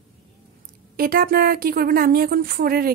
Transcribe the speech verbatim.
এটা আপনারা কি করবেন, আমি এখন ফোরে